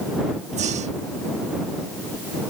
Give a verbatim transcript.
(no speech)